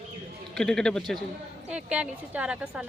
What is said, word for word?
ਕਿੱਡੇ ਕਿੱਡੇ ਬੱਚੇ ਸੀ? ਇੱਕ ਹੈਗੀ ਸੀ ਚਾਰ ਕੁ ਸਾਲ